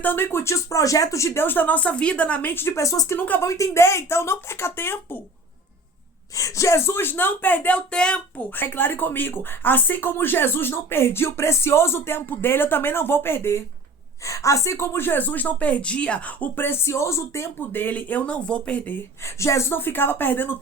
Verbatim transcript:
tentando incutir os projetos de Deus da nossa vida na mente de pessoas que nunca vão entender. Então não perca tempo. Jesus não perdeu tempo. Declare comigo, assim como Jesus não perdia o precioso tempo dele, eu também não vou perder. Assim como Jesus não perdia o precioso tempo dele, eu não vou perder. Jesus não ficava perdendo